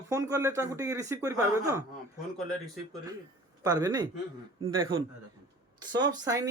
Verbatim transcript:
Phone করলে তাকে টিকে রিসিভ করি পারবে তো? হ্যাঁ ফোন করলে রিসিভ করি পারবে নি। দেখুন সব সাইন